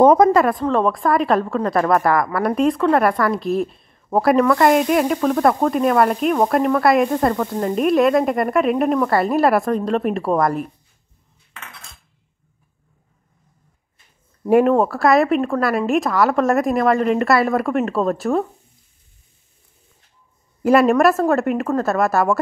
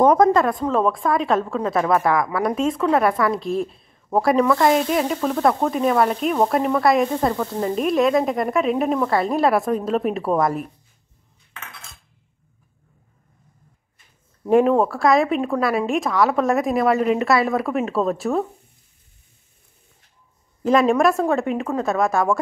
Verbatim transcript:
పోపంత రసంలో ఒకసారి కలుపుకున్న తర్వాత మనం తీసుకున్న రసానికి ఒక నిమ్మకాయ అయితే, అంటే పులుపు తక్కువ తినే వాళ్ళకి ఒక నిమ్మకాయ అయితే సరిపోతుందండి. లేదంటే కనుక రెండు నిమ్మకాయలని ఇలా రసం ఇందులో పిండుకోవాలి. నేను ఒక కాయ పిండుకున్నానండి. చాలా పుల్లగా తినేవాళ్ళు రెండు కాయల వరకు పిండుకోవచ్చు. ఇలా నిమ్మరసం కూడా పిండుకున్న తర్వాత ఒక